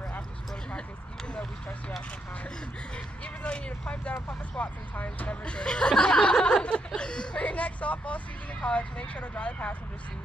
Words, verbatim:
After sports practice, even though we stress you out sometimes, even though you need to pipe down and puck a squat sometimes, never good. For your next softball season in college, make sure to dry the passenger seat.